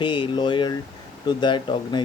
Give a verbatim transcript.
stay loyal to that organization.